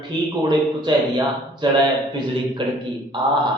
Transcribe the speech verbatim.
ठीक ओड़े पुचाई दिया, जड़े बिजली कड़की। आ